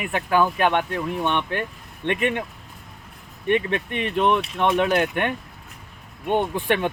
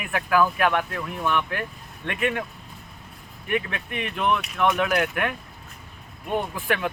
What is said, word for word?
नहीं सकता हूँ क्या बातें हुई वहाँ पे, लेकिन एक व्यक्ति जो चुनाव लड़ रहे थे वो गुस्से में